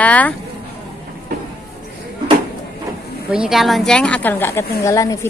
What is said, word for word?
Bunyikan lonceng agar nggak ketinggalan nih video.